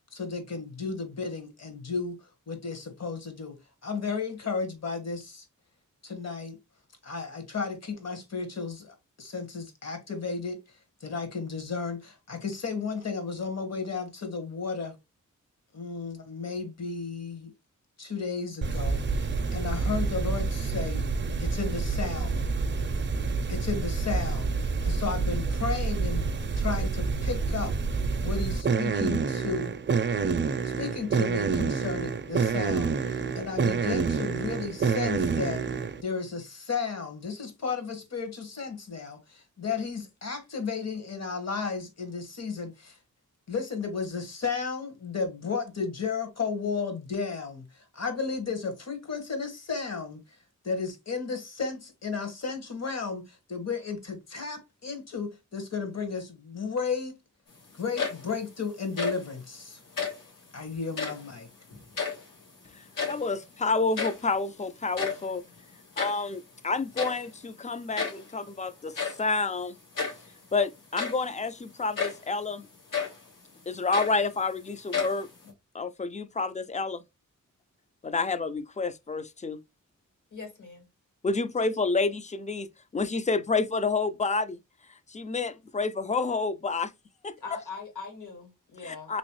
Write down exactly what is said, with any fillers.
so they can do the bidding and do what they're supposed to do. I'm very encouraged by this tonight. I, I try to keep my spiritual senses activated, that I can discern. I can say one thing. I was on my way down to the water mm, maybe two days ago, and I heard the Lord say, it's in the sound. It's in the sound. And so I've been praying and trying to pick up what he's speaking to, speaking to me concerning the sound. And I begin to really sense that there is a sound. This is part of a spiritual sense now that he's activating in our lives in this season. Listen, there was a sound that brought the Jericho wall down. I believe there's a frequency and a sound that is in the sense, in our sense realm, that we're in to tap into, that's going to bring us great, great breakthrough and deliverance. I yield my mic. That was powerful, powerful, powerful. Um, I'm going to come back and talk about the sound, but I'm going to ask you, Prophetess Ella, is it all right if I release a word uh, for you, Prophetess Ella? But I have a request first, too. Yes, ma'am. Would you pray for Lady Shanice? When she said pray for the whole body, she meant pray for her whole body. I, I, I knew, yeah. I,